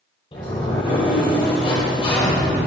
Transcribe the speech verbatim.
(no speech)